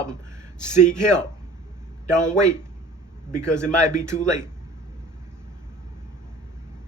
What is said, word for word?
Seek help. Don't wait, because it might be too late.